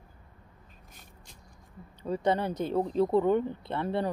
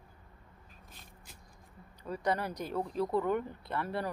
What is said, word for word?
일단은 이제 요, 요거를 이렇게 앞면을